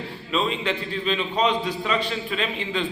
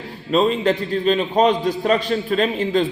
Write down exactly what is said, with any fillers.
knowing that it is going to cause destruction to them in this